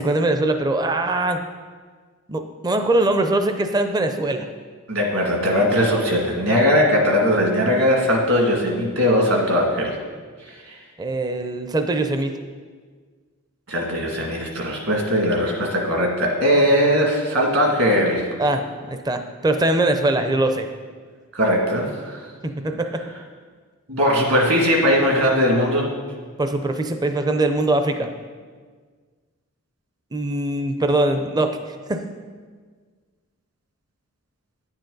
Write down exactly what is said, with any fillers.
Encuentra en Venezuela, pero ah, no, no me acuerdo el nombre, solo sé que está en Venezuela. De acuerdo, te van tres opciones: Niágara, Cataratas del Niágara, Salto de Yosemite o Salto Ángel. El Salto de Yosemite. Salto de Yosemite es tu respuesta y la respuesta correcta es Salto Ángel. Ah, ahí está. Pero está en Venezuela, yo lo sé. Correcto. Por superficie, país más grande del mundo. Por superficie, país más grande del mundo, África. Mm, perdón, no.